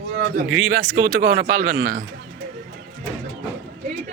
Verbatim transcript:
গ্রিবাস কবুতর কখনো পালবেন না।